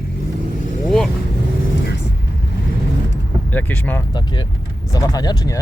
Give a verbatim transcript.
O! Jakieś ma takie zawahania, czy nie?